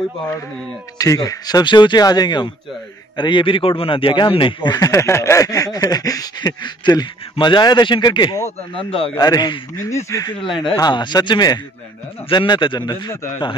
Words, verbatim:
कोई पहाड़ नहीं है। ठीक है, सबसे ऊंचे आ जाएंगे हम। अरे ये भी रिकॉर्ड बना दिया क्या हमने? चलिए, मजा आया दर्शन करके? बहुत आनंद आ गया। अरे मिनी स्विट्जरलैंड है। हाँ सच में, जन्नत है, जन्नत।